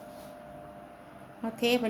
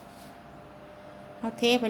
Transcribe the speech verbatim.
เอาเทไป